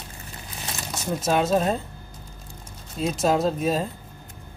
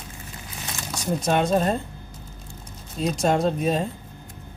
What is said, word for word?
इसमें चार्जर है, ये चार्जर दिया है